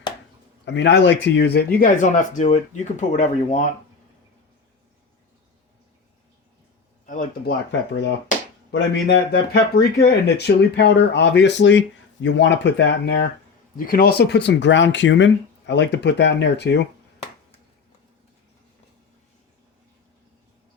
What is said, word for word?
I mean, I like to use it. You guys don't have to do it. You can put whatever you want. I like the black pepper, though. But, I mean, that, that paprika and the chili powder, obviously, you want to put that in there. You can also put some ground cumin. I like to put that in there, too.